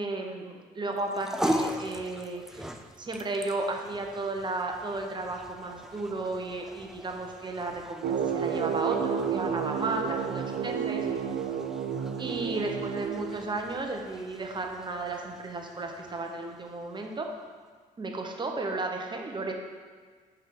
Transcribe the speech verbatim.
Eh, luego, aparte, eh, siempre yo hacía todo, la, todo el trabajo más duro y, y digamos que la recompensa la llevaba otro, porque ganaba más, las los jefes. Y después de muchos años decidí dejar una de las empresas con las que estaba en el último momento. Me costó, pero la dejé, lloré